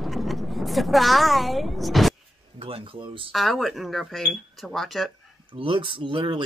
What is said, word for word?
Surprise! Glenn Close. I wouldn't go pay to watch it. Looks literally